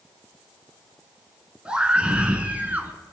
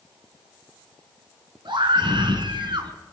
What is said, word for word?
(no speech)